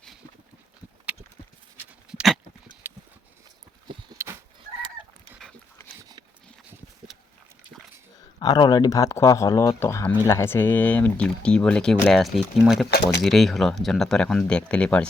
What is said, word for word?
আৰু অলৰেডি ভাত খোৱা হ'ল তো আমি লাহেছে ডিউটি বলে কি ওলাই আসলি ইতিমধ্যে ফজিরেই হলো যেটা তোর এখন দেখতেই পারছিস